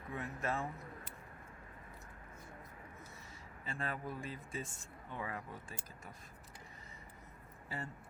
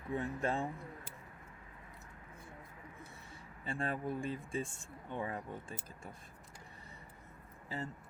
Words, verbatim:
going down, and I will leave this, or I will take it off, and